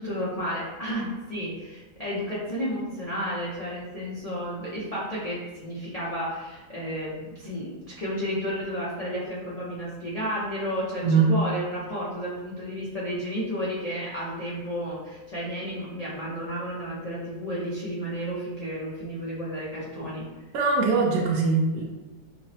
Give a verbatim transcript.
Tutto normale, anzi è educazione emozionale, cioè nel senso b il fatto è che significava, ehm, sì, c che un genitore doveva stare lì a fianco al bambino a spiegarglielo, cioè ci Mh. vuole un apporto dal punto di vista dei genitori che al tempo cioè i miei mi mi abbandonavano davanti alla T V e lì ci rimanevo finché non finivo di guardare i cartoni. Però anche oggi è così.